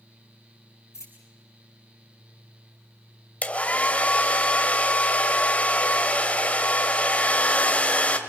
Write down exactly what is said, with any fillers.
(no speech)